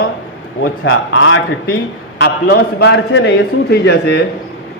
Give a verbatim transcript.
ઓછા આઠ ટી। આ પ્લસ બાર છે ને એ શું થઈ જશે?